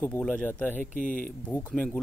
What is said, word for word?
को बोला जाता है कि भूख में गुल